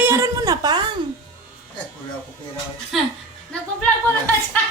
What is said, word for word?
Bayaran mo na, Pang. Eh, wala ko pera. Nagpa-vlog po naman siya.